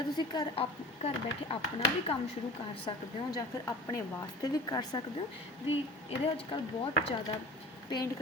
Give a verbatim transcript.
ਤੁਸੀਂ ਘਰ ਆਪ ਘਰ ਬੈਠੇ ਆਪਣਾ ਵੀ ਕੰਮ ਸ਼ੁਰੂ ਕਰ ਸਕਦੇ ਹੋ ਜਾਂ ਫਿਰ ਆਪਣੇ ਵਾਸਤੇ ਵੀ ਕਰ ਸਕਦੇ ਹੋ ਵੀ। ਇਹਦੇ ਅੱਜ ਕੱਲ੍ਹ ਬਹੁਤ ਜ਼ਿਆਦਾ ਪੇਂਟ